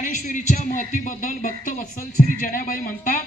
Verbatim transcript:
ज्ञानेश्वरीच्या महतीबद्दल भक्त वत्सल श्री जनाबाई म्हणतात,